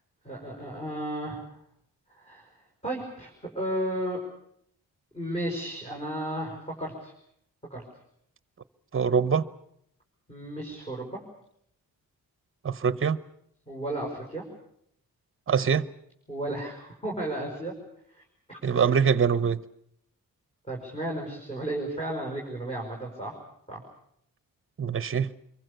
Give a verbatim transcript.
طيب آه، مش انا فكرت فكرت في أوروبا؟ مش في اوروبا أفريقيا؟ ولا افريقيا آسيا؟ ولا ولا اسيا. يبقى أمريكا الجنوبية. طيب اشمعنى مش الشماليه؟ فعلا امريكا الجنوبيه عامه، صح صح. ماشي.